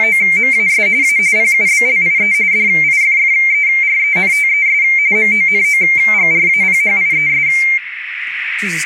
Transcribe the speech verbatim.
from Jerusalem said he's possessed by Satan, the prince of demons. That's where he gets the power to cast out demons. Jesus